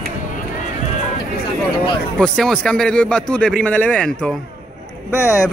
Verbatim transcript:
Possiamo scambiare due battute prima dell'evento? Beh,